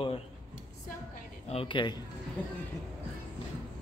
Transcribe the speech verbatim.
So crowded. Okay.